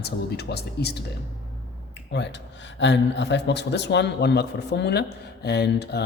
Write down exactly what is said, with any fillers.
answer will be towards the east there. All right, and uh, five marks for this one, one mark for the formula, and uh,